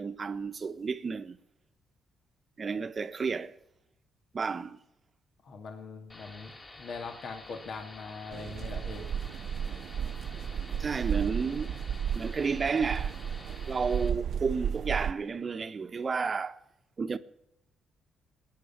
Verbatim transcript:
พันสูงนิดนึงอันนั้นก็จะเครียดบ้างอ๋อมันมันได้รับการกดดันมาอะไรอย่างนี้แหละพี่ใช่เหมือนเหมือนคดีแบงก์อ่ะเราคุมทุกอย่างอยู่ในมือไงอยู่ที่ว่าคุณจะ